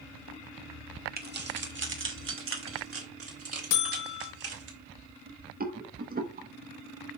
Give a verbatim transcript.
(no speech)